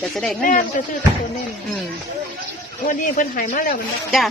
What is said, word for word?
จะจะได้เงินก็ซื้อตะโกนเล่นอืมวันนี้เพิ่นหายมาแล้วมันจ้ะ